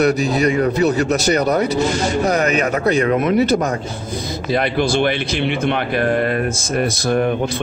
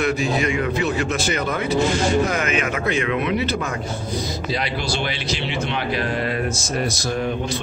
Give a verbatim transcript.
Die viel geblesseerd uit. Uh, ja, daar kan je wel minuten maken. Ja, ik wil zo eigenlijk geen minuten maken. Het is, is, uh, rot voor